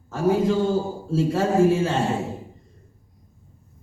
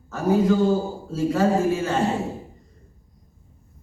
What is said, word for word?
आम्ही जो निकाल दिलेला आहे